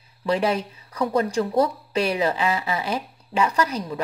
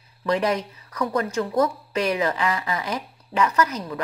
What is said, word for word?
Mới đây, Không quân Trung Quốc P L A A S đã phát hành một